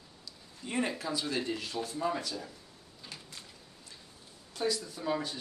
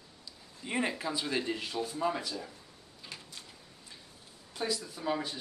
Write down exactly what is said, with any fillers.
The unit comes with a digital thermometer. Place the thermometer's